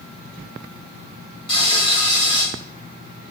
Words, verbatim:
(no speech)